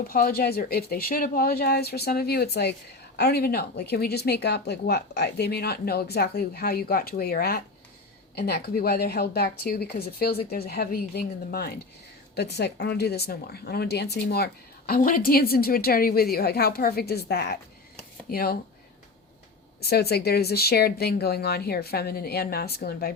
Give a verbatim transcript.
apologize, or if they should apologize for some of you. It's like, I don't even know. Like, can we just make up, like, what, I, they may not know exactly how you got to where you're at, and that could be why they're held back too, because it feels like there's a heavy thing in the mind. But it's like, I don't do this no more. I don't want to dance anymore. I want to dance into eternity with you. Like, how perfect is that? You know? So it's like there's a shared thing going on here, feminine and masculine vibration.